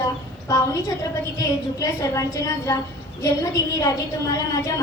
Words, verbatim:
पाहुणे छत्रपती ते झुकल्या सर्वांच्या नजरा, जन्मदिनी राजे तुम्हाला माझ्या